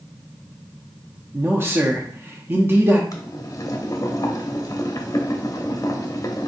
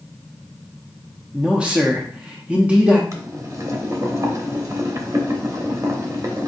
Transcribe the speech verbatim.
No, sir. Hindi da